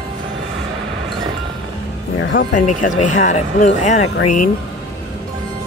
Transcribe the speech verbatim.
We were hoping because we had a blue and a green